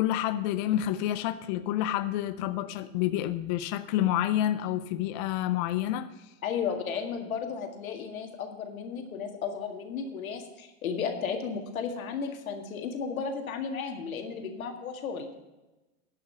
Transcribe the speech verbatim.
كل حد جاي من خلفية شكل، كل حد اتربى بشكل, بشكل معين أو في بيئة معينة. ايوه، ولعلمك برضو هتلاقي ناس اكبر منك وناس اصغر منك وناس البيئه بتاعتهم مختلفه عنك، فانت انت مجبره تتعاملي معاهم لان اللي بيجمعك هو شغل.